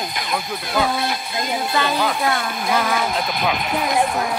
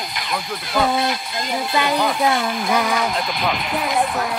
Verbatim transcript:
Let's do it at the park. At the park.